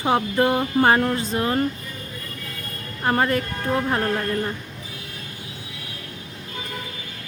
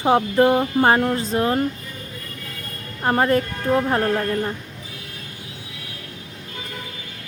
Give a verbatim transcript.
শব্দ, মানুষজন আমার একটুও ভালো লাগে না।